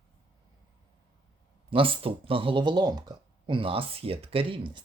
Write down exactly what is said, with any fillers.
Наступна головоломка. У нас є така рівність.